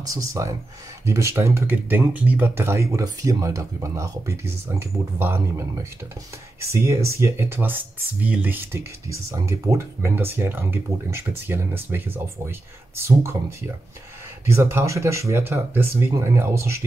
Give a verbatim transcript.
zu sein. Liebe Steinböcke, denkt lieber drei oder viermal darüber nach, ob ihr dieses Angebot wahrnehmen möchtet. Ich sehe es hier etwas zwielichtig, dieses Angebot, wenn das hier ein Angebot im Speziellen ist, welches auf euch zukommt hier. Dieser Page der Schwerter, deswegen eine Außenstehende